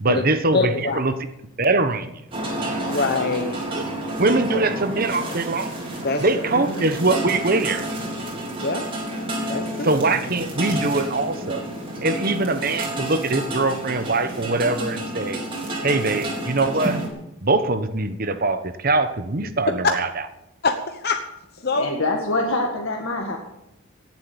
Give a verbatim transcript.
But this over exactly. here looks even better in you. Right. Women do that to men all day long. That's they cope is what we wear. Yeah. So why can't we do it also? And even a man could look at his girlfriend, wife, or whatever and say, hey, babe, you know what? Both of us need to get up off this couch because we starting to round out. So, and that's what happened at my house.